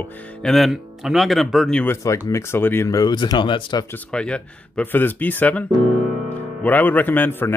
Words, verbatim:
And then I'm not going to burden you with like Mixolydian modes and all that stuff just quite yet, but for this B seven, what I would recommend for now